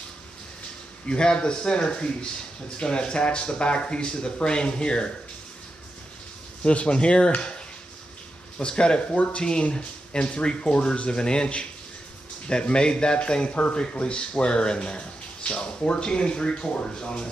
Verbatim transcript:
You have the centerpiece that's going to attach the back piece of the frame here. This one here was cut at fourteen and three quarters of an inch. That made that thing perfectly square in there. So fourteen and three quarters on this.